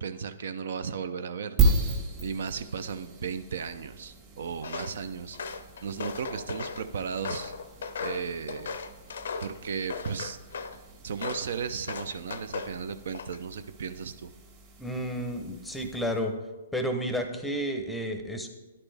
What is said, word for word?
pensar que ya no lo vas a volver a ver, ¿no? Y más si pasan veinte años o más años. No, no creo que estemos preparados eh, porque pues somos seres emocionales a final de cuentas. No sé qué piensas tú. Mm, sí, claro, pero mira que eh, es